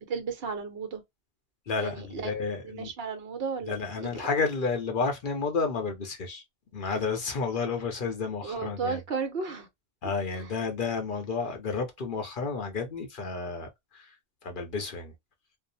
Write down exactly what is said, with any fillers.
بتلبسها على الموضة؟ لا لا يعني لا ال- ماشي على الموضة ولا لا لا انا بتلبسها؟ الحاجه اللي اللي بعرف ان هي موضه ما بلبسهاش، ما عدا بس موضوع الاوفر سايز ده مؤخرا موضوع يعني. الكارجو. اه يعني ده ده موضوع جربته مؤخرا وعجبني ف فبلبسه يعني.